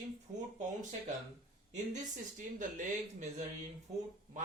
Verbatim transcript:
foot pound second. In this system, the length measured in foot